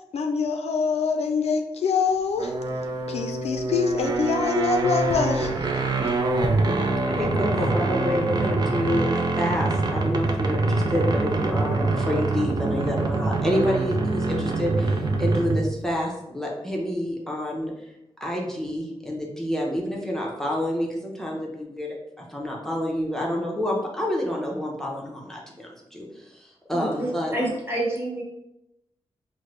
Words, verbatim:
Numb your heart and get killed. Peace, peace, peace. A P I, love, love, love. Because uh, we're going to fast. I don't know if you're interested or if you are before you leave. I know you got to run out. Anybody who's interested in doing this fast, let hit me on I G in the D M, even if you're not following me, because sometimes it'd be weird if, if I'm not following you. I don't know who I'm. I really don't know who I'm following, who I'm not, to be honest with you. Um, but I, I G